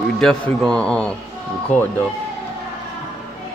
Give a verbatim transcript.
We definitely gonna um record though.